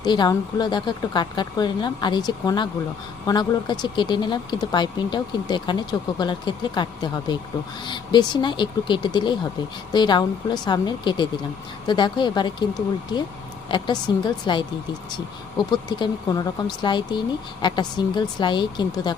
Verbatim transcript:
তো এই রাউন্ডগুলো দেখো একটু কাট কাট করে নিলাম। আর এই যে কোনাগুলো কোনাগুলোর কাছে কেটে নিলাম, কিন্তু পাইপিংটাও কিন্তু এখানে চৌকো গলার ক্ষেত্রে কাটতে হবে, একটু বেশি না, একটু কেটে দিলেই হবে। তো এই রাউন্ডগুলো সামনের কেটে দিলাম। তো দেখো এবারে কিন্তু উল্টিয়ে একটা সিঙ্গেল সেলাই দিয়ে দিচ্ছি। উপর থেকে আমি কোনো রকম সেলাই দিইনি, একটা সিঙ্গেল সেলাইয়েই কিন্তু দেখো